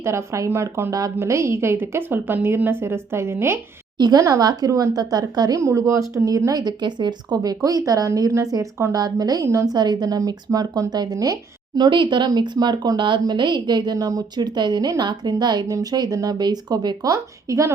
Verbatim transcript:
ಈ ಥರ ಫ್ರೈ ಮಾಡ್ಕೊಂಡಾದ್ಮೇಲೆ ಈಗ ಇದಕ್ಕೆ ಸ್ವಲ್ಪ ನೀರನ್ನ ಸೇರಿಸ್ತಾ ಇದ್ದೀನಿ. ಈಗ ನಾವು ಹಾಕಿರುವಂಥ ತರಕಾರಿ ಮುಳುಗೋ ಅಷ್ಟು ನೀರನ್ನ ಇದಕ್ಕೆ ಸೇರಿಸ್ಕೋಬೇಕು. ಈ ಥರ ನೀರನ್ನ ಸೇರಿಸ್ಕೊಂಡಾದ್ಮೇಲೆ ಇನ್ನೊಂದು ಸಾರಿ ಇದನ್ನು ಮಿಕ್ಸ್ ಮಾಡ್ಕೊತಾ ಇದ್ದೀನಿ. ನೋಡಿ ಈ ಥರ ಮಿಕ್ಸ್ ಮಾಡ್ಕೊಂಡಾದ್ಮೇಲೆ ಈಗ ಇದನ್ನು ಮುಚ್ಚಿಡ್ತಾ ಇದ್ದೀನಿ. ನಾಲ್ಕರಿಂದ ಐದು ನಿಮಿಷ ಇದನ್ನು ಬೇಯಿಸ್ಕೋಬೇಕು. ಈಗ